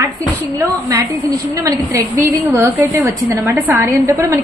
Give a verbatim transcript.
Matte finishing లో మ్యాటీ finishing లో మనకి థ్రెడ్ వీవింగ్ వర్క్ అయితే వచ్చింది అనమాట. సారీ అంతా కూడా మనకి